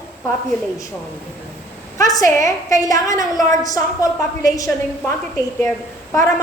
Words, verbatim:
population. Kasi, kailangan ng large sample population ng quantitative para